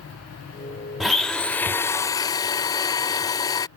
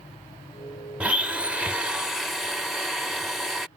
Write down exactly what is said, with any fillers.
(no speech)